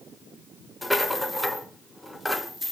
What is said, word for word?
(no speech)